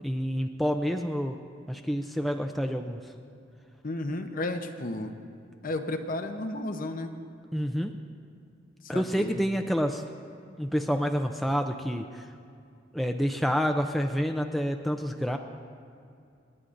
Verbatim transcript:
em pó mesmo, eu acho que você vai gostar de alguns. Uhum. É, tipo, é, o preparo é normalzão, né? Uhum. Eu Só sei que que. tem aquelas, um pessoal mais avançado que é, deixa a água fervendo até tantos graus.